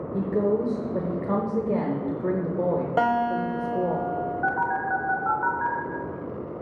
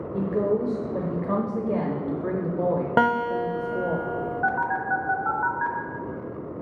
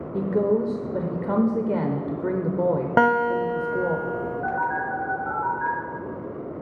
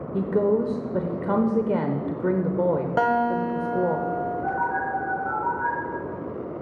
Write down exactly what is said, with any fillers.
He goes, but he comes again to bring the boy from the squall.